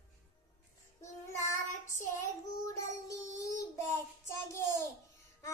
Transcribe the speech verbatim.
ನಿನ್ನ ರಕ್ಷೆ ಗೂಡಲ್ಲಿ ಬೆಚ್ಚಗೆ